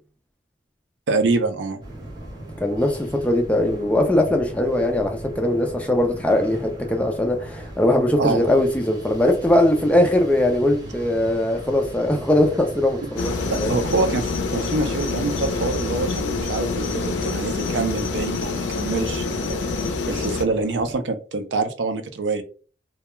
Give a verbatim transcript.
تقريبا اه. كان نفس الفترة دي تقريبا، وقفل القفلة مش حلوة يعني على حسب كلام الناس، عشان برضه اتحرق لي حتة كده، عشان انا انا واحد ما شفتش غير اه اول سيزون، فلما عرفت بقى اللي في الاخر يعني قلت آه، خلاص خلاص اصل لو ما اتفرجتش عليه. هو هو كان كان في مشاكل كمان بسبب الحوار اللي هو عشان مش عارف يكمل باين، ما كملش في السلسلة، لأن هي أصلا كانت، أنت عارف طبعا إنها كانت رواية.